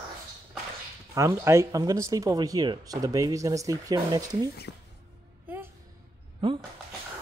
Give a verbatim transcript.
I'm I I'm gonna sleep over here. So the baby's gonna sleep here next to me. Hmm?